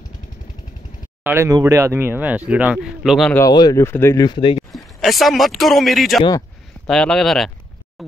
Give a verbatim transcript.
साढ़े नू बड़े आदमी है भैंस की डांग लोगों ने कहा ओए लिफ्ट दे लिफ्ट दे। ऐसा मत करो मेरी जान। क्यों ताया लगा था